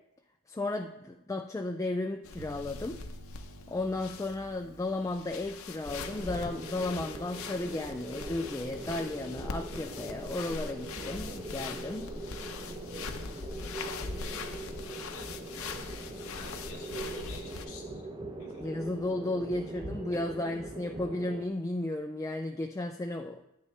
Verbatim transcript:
Sonra Datça'da Devremik kiraladım. Ondan sonra Dalaman'da ev kiraladım. Dalaman'dan Sarıgerme'ye, Düzce'ye, Dalyan'a, Akyaka'ya, oralara gittim, geldim. Yazı dolu dolu geçirdim. Bu yaz da aynısını yapabilir miyim bilmiyorum. Yani geçen sene